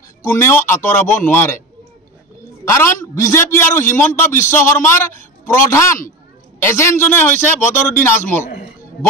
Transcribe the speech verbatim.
কোনেও আঁতৰাব নোৱাৰে কাৰণ বিজেপি আৰু হিমন্ত বিশ্ব শৰ্মাৰ প্ৰধান এজেণ্টজনে হৈছে বদৰুদ্দিন আজমল